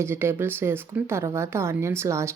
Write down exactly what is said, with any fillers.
vegetables వేసుకున్న తర్వాత onions last